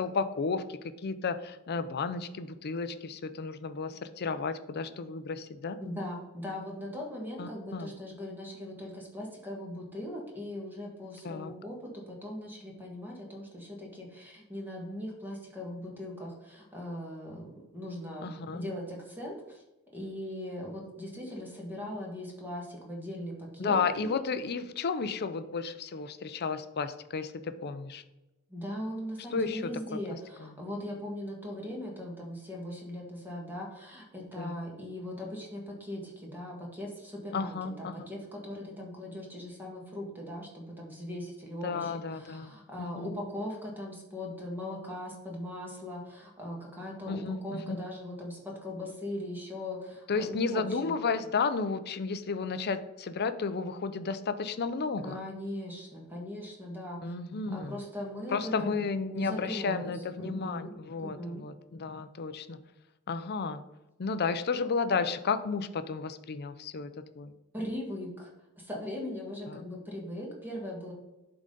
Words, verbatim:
упаковки, какие-то, э, баночки, бутылочки, всё это нужно было сортировать, куда что выбросить, да? Да, да, вот на тот момент, как бы, то, Ага. что я же говорю, начали вот только с пластиковых бутылок, и уже по своему Так. опыту потом начали понимать о том, что все-таки не на одних пластиковых бутылках э, нужно Ага. делать акцент. И вот действительно собирала весь пластик в отдельный пакет. Да, и вот и в чём ещё вот больше всего встречалась пластика, если ты помнишь? Да, он на самом Что деле ещё такое везде. пластиковое? Вот я помню на то время, там там семь восемь лет назад, да, Да. это и вот обычные пакетики, да, пакет с Ага, супермаркета, ага. пакет, в который ты там кладешь те же самые фрукты, да, чтобы там взвесить, или Да, овощи, да, да. а, Мгм. упаковка там с-под молока, с-под масла, а, какая-то Мгм, упаковка мгм. даже вот там с-под колбасы или еще, То а, есть, не ну, в общем. задумываясь, да, ну, в общем, если его начать собирать, то его выходит достаточно много. Конечно, конечно, да. А Мгм. просто мы об Просто этом мы не не обращаем на это задумывались. внимания. Мгм, Вот, мгм. вот, да, точно. Ага. Ну да, и что же было дальше? Как муж потом воспринял всё это твой? Привык. Со временем уже как Так. бы привык. Первое было